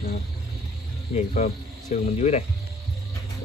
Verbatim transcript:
nhảy phơm sườn bên dưới đây.